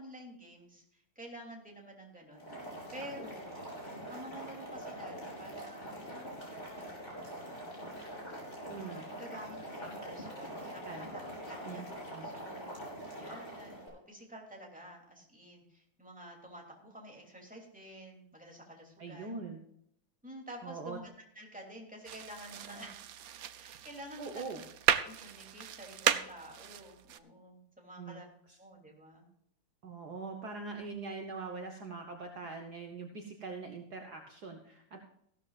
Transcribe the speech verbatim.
online games, kailangan din naman ng gano'n. Pero, ang mga laro kasi dati parang Hmm. maraming factors yun. Ah, hmm. Yan, physical talaga, as in, yung mga tumatakbo ka, may exercise din, maganda sa kalusugan. Ayun. Hmm, tapos Oo. tumatanggal ka din kasi kailangan mo na kailangan mo talagang Oo. communicate sa ibang tao, oo, sa mga Hmm. kalaro mo, 'di ba? Oo, parang nga ayun nga yung nawawala sa mga kabataan ngayon, yung pisikal na interaction at